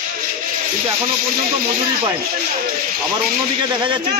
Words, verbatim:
কিন্তু এখনো পর্যন্ত মজুরি পায়নি। আবার অন্যদিকে দেখা যাচ্ছে